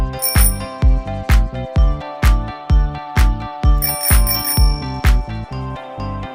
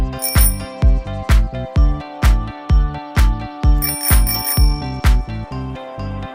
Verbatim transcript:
(no speech)